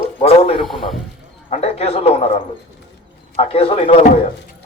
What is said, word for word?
గొడవలు ఇరుక్కున్నారు, అంటే కేసుల్లో ఉన్నారు వాళ్ళు, ఆ కేసులో ఇన్వాల్వ్ అయ్యారు.